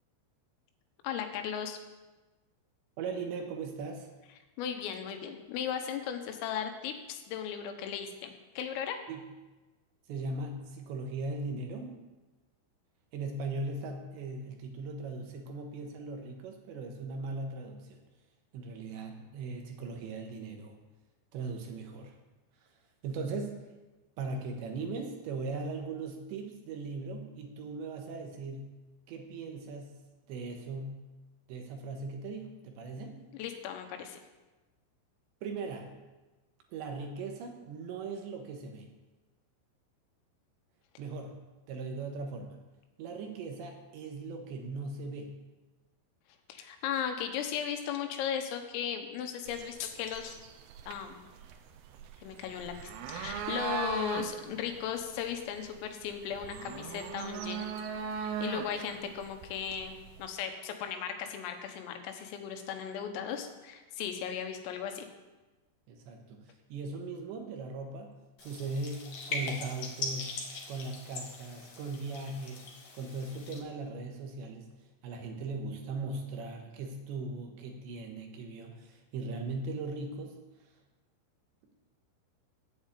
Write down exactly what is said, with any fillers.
Hola Carlos, Hola Lina, ¿cómo estás? muy bien, muy bien. Me ibas entonces a dar tips de un libro que leíste. ¿Qué libro era? Sí, se llama Psicología del Dinero. En español está, eh, el título traduce cómo piensan los ricos, pero es una mala traducción. En realidad, eh, Psicología del Dinero traduce mejor. Entonces, para que te animes, te voy a dar algunos tips del libro y tú me vas a decir qué piensas de eso, de esa frase que te digo. ¿Te parece? Listo, me parece. Primera, la riqueza no es lo que se ve. Mejor, te lo digo de otra forma. La riqueza es lo que no se ve. Ah, que yo sí he visto mucho de eso, que no sé si has visto que los... Ah, se me cayó un lápiz. Los ricos se visten súper simple, una camiseta, un jean. Y luego hay gente como que, no sé, se pone marcas y marcas y marcas y seguro están endeudados. Sí, sí había visto algo así. Exacto. Y eso mismo de la ropa sucede con los autos, con las casas, con viajes, con todo este tema de las redes sociales. A la gente le gusta mostrar qué estuvo, qué tiene, qué vio. Y realmente los ricos